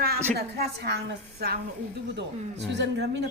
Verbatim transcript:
ꯈꯔ ꯈꯔ ꯁꯥꯡꯅ ꯆꯥꯎꯅ ꯎꯗꯨꯕꯗꯣ ꯁꯨꯖꯟꯈ꯭ꯔꯃꯤꯅ